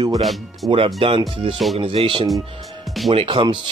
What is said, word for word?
what I've what I've done to this organization when it comes